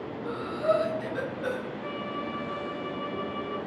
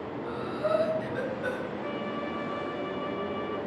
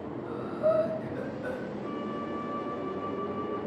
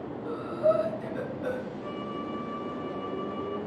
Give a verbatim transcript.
(no speech)